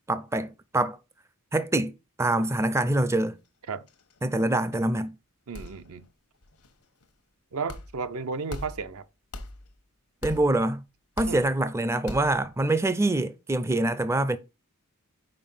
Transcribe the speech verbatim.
ปรับแปลกปรับแท็กติกตามสถานการณ์ที่เราเจอครับในแต่ละด่านแต่ละแมปอืมอืมอืมแล้วสำหรับเรนโบว์นี่มีข้อเสียไหมครับเรนโบว์เหรอข้อเสียหลักๆเลยนะผมว่ามันไม่ใช่ที่เกมเพลย์นะแต่ว่าเป็น